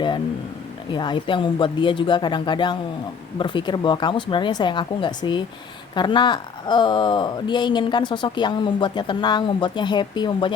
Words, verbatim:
Dan ya itu yang membuat dia juga kadang-kadang berpikir bahwa kamu sebenarnya sayang aku nggak sih, karena uh, dia inginkan sosok yang membuatnya tenang, membuatnya happy, membuatnya